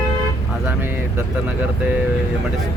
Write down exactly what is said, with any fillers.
आज आम्ही दत्तनगर ते एम आय डी सी